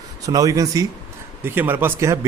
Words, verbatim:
so now you can see, देखिए हमारे पास क्या है,